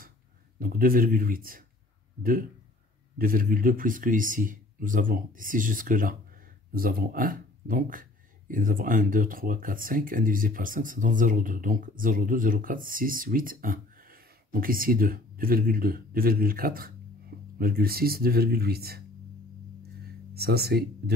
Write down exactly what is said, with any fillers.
Donc deux virgule huit. deux, deux virgule deux, puisque ici, nous avons, d'ici jusque-là, nous avons un. Donc, et nous avons un, deux, trois, quatre, cinq. un divisé par cinq, ça donne zéro virgule deux. Donc, zéro virgule deux, zéro virgule quatre, six, huit, un. Donc ici, deux, deux virgule deux, deux virgule quatre, deux virgule six, deux virgule huit. Ça, c'est deux.